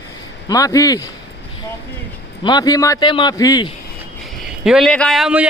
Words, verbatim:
माफी माफी माते माफी यो लेकर आया मुझे